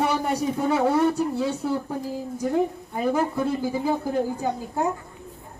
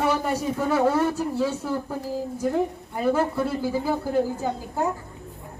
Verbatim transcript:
구원하실 분은 오직 예수뿐인 줄을 알고 그를 믿으며 그를 의지합니까?